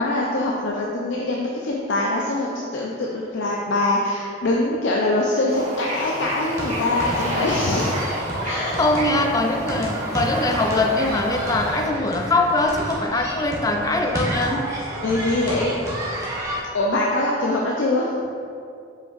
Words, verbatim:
Đó là tôi học rồi và tôi nghĩ đến cái việc tài đó, xong rồi tôi tưởng tượng được là bà đứng, kiểu là, luật sư sẽ cãi cãi với người ta kiểu đấy. Không nha, có những người có những người học luật nhưng mà lên tòa cãi không nổi là khóc đó, chứ không phải ai cũng lên tòa cãi được đâu nha. Vì gì vậy? Ủa bà có trường hợp đó chưa?